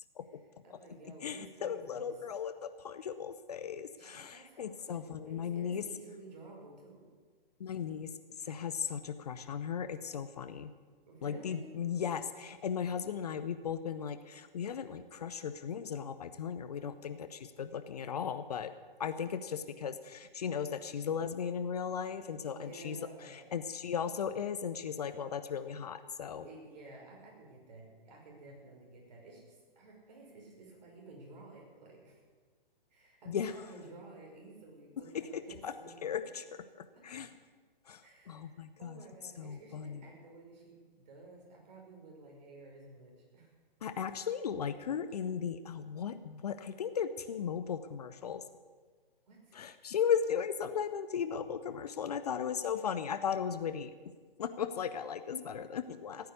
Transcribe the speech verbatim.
The little girl with the punchable face. It's so funny. My niece, my niece has such a crush on her. It's so funny. Like the, yes. And my husband and I, we've both been like, we haven't like crushed her dreams at all by telling her we don't think that she's good looking at all. But I think it's just because she knows that she's a lesbian in real life. And so, and she's, and she also is. And she's like, well, that's really hot. So yeah, like a cat character. Oh my gosh, it's so especially to funny. act the way that she does, I probably wouldn't like hate her as much. I actually like her in the uh, what what I think they're T-Mobile commercials. What? She was doing some type of T-Mobile commercial, and I thought it was so funny. I thought it was witty. I was like, I like this better than last